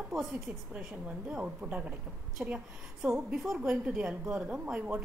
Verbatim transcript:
Postfix expression வந்து அவுட்புட்டாக கிடைக்கும். சரியா? So before going to the algorithm I want